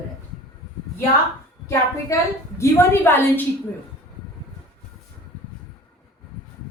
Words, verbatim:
या capital given ही balance sheet में हो।